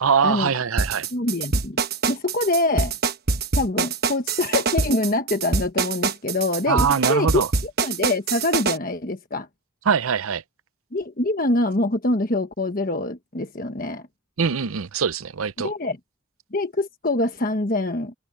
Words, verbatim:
ああ、はいはいはいはい。コロンビアに。でそこで多分コーチトレーニングになってたんだと思うんですけど、で、ああ、なるほど。今で下がるじゃないですか。はいはいはい。リリマがもうほとんど標高ゼロですよね。うんうんうん。そうですね。割と。で、で、クスコがさんぜん